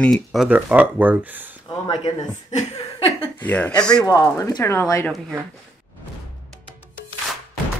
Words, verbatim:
Any other artworks? Oh my goodness. Yes. Every wall. Let me turn on the light over here.